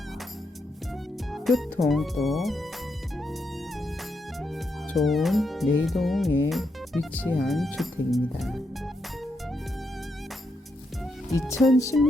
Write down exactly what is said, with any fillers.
교통 또 좋은 내동에 위치한 주택입니다. 이천십 년